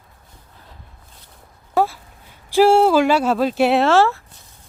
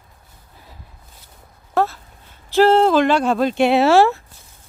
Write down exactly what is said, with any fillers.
쭉 올라가 볼게요.